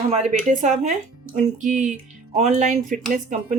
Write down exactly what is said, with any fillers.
हमारे बेटे साहब हैं, उनकी ऑनलाइन फिटनेस कंपनी